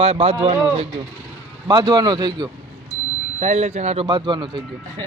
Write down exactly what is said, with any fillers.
બાંધવાનો થઈ ગયો બાંધવાનો થઈ ગયો સાયલેશન આટો બાંધવાનો થઈ ગયો